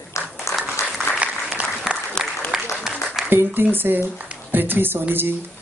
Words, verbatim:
painting से पृथ्वी सोनी जी,